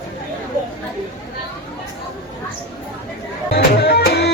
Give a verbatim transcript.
(no speech)